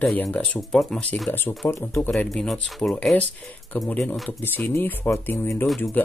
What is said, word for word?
ada yang nggak support, masih nggak support untuk Redmi Note sepuluh S. Kemudian untuk di sini folding window juga